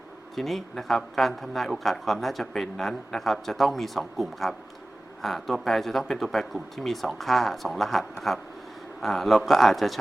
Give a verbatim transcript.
ทีนี้นะครับการทำนายโอกาสความน่าจะเป็นนั้นนะครับจะต้องมีสองกลุ่มครับตัวแปรจะต้องเป็นตัวแปรกลุ่มที่มีสองค่าสองรหัสนะครับเราก็อาจจะ